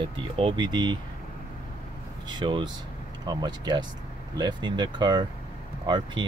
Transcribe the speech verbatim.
At the O B D, it shows how much gas left in the car, R P M.